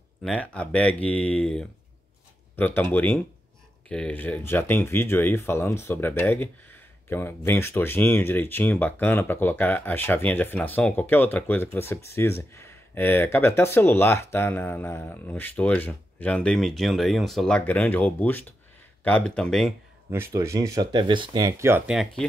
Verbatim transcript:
né, a bag pro tamborim, que já, já tem vídeo aí falando sobre a bag, que vem um estojinho direitinho, bacana, para colocar a chavinha de afinação ou qualquer outra coisa que você precise. É, cabe até celular, tá, na, na, no estojo. Já andei medindo aí, um celular grande, robusto, cabe também no estojinho. Deixa eu até ver se tem aqui, ó, tem aqui